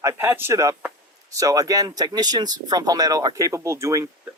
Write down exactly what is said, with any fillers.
I patched it up. So again, technicians from Palmetto are capable of doing